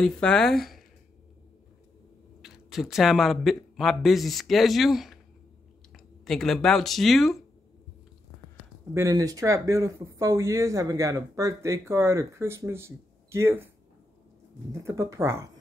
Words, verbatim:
Five. Took time out of my busy schedule, thinking about you. I've been in this trap building for four years. Haven't got a birthday card or Christmas gift. Nothing but problems.